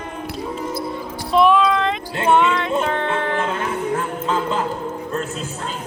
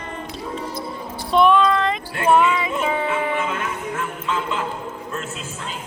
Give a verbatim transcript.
Fourth quarter.